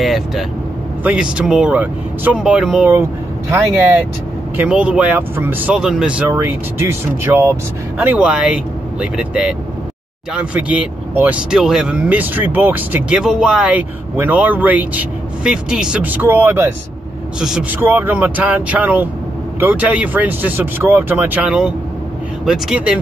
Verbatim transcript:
after. I think it's tomorrow. Stopping by tomorrow to hang out. Came all the way up from southern Missouri to do some jobs. Anyway, leave it at that. Don't forget, I still have a mystery box to give away when I reach fifty subscribers. So subscribe to my channel. Go tell your friends to subscribe to my channel. Let's get them